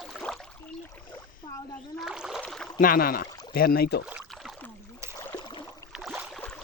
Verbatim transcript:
না না না ধ্যান নাই তো